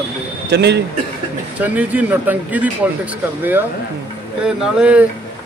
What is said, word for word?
ਚੰਨੀ ਜੀ ਚੰਨੀ ਜੀ ਨੌਟੰਕੀ ਦੀ ਪੋਲਿਟਿਕਸ ਕਰਦੇ ਆ ਤੇ ਨਾਲੇ